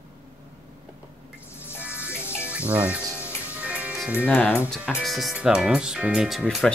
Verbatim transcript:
Right, so now to access those we need to refresh